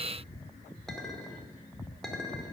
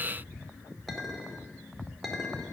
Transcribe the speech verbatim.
(no speech)